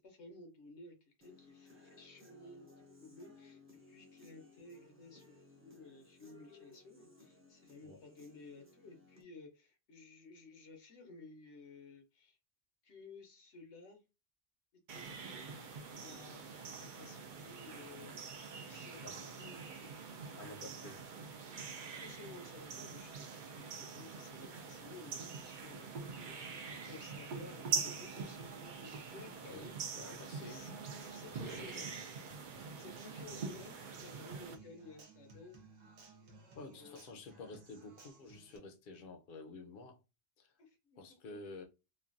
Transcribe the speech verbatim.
pas vraiment donné à quelqu'un qui est fraîchement diplômé et puis qui intègre d'un seul coup euh, une multinationale. C'est vraiment Ouais. pas donné à tout. Et puis, euh, j- j- j'affirme euh, que cela est dû à la capacité euh, scientifique À l'adapter. non seulement ça dépend de scientifique, mais aussi ça va forcément une notion de, de savoir déconcentré, puisque c'est c'est en cela, c'est rien qu'en cela que c'est vraiment un gagnant. Ah bon? Ouais, de toute façon, je suis pas resté beaucoup. Je suis resté genre euh, huit mois parce que